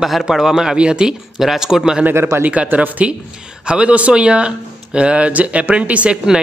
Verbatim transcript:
બહાર પાડવામાં આવી હતી રાજકોટ મહાનગરપાલિકા તરફથી. હવે દોસ્તો અહીંયા જે એપ્રેન્ટિસ એક્ટ